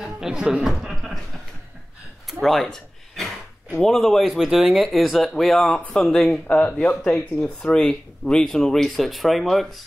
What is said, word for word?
Excellent. Right. One of the ways we're doing it is that we are funding uh, the updating of three regional research frameworks.